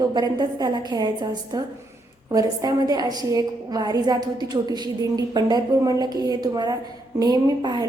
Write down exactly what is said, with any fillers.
तोपर्यंतच त्याला खेळायचं असतं. व रस्त्यामध्ये अशी एक वारी जात होती, छोटीशी दिंडी. पंढरपूर म्हणलं की हे तुम्हाला नेहमी पाहायला